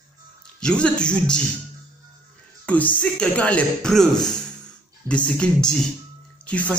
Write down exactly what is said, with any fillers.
Je vous ai toujours dit que si quelqu'un a les preuves de ce qu'il dit, qu'il fasse